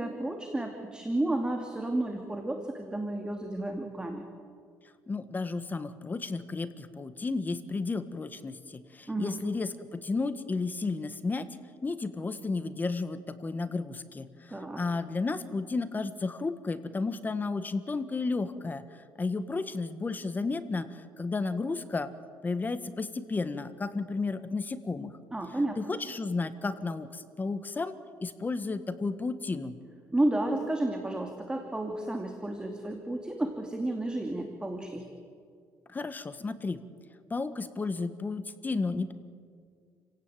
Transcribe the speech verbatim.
Прочная, почему она все равно легко рвется, когда мы ее задеваем руками? Ну, даже у самых прочных, крепких паутин есть предел прочности. Мгм. Если резко потянуть или сильно смять, нити просто не выдерживают такой нагрузки. Так. А для нас паутина кажется хрупкой, потому что она очень тонкая и легкая, а ее прочность больше заметна, когда нагрузка появляется постепенно, как, например, от насекомых. А, Ты понятно. хочешь узнать, как наук, паук сам использует такую паутину? Ну да, расскажи мне, пожалуйста, как паук сам использует свою паутину в повседневной жизни паучьей? Хорошо, смотри. Паук использует паутину не